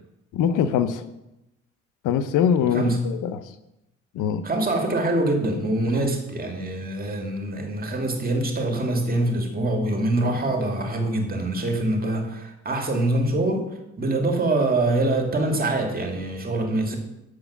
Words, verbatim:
ممكن خمسة. خمس أيام خمسة. وممكن أحسن. مم. خمسة على فكرة حلو جدا ومناسب يعني، إن إن خمس أيام تشتغل خمس أيام في الأسبوع ويومين راحة، ده حلو جدا. أنا شايف إن ده أحسن نظام شغل، بالإضافة إلى الثمان ساعات يعني شغلك ما يزيد.